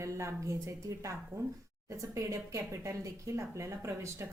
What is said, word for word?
लाभ घ्यायचा आहे ती टाकून त्याचं पेड अप कॅपिटल देखील आपल्याला प्रविष्ट